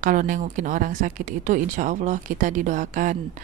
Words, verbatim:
kalau nengokin orang sakit itu insya Allah kita didoakan